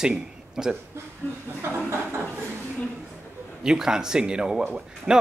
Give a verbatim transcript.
sing. I said, you can't sing, you know. What, what? No.